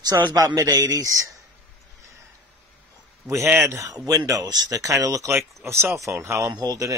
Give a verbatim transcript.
So it was about mid eighties. We had windows that kind of look like a cell phone, how I'm holding it.